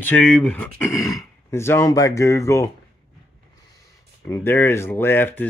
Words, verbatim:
YouTube is owned by Google. And there is leftist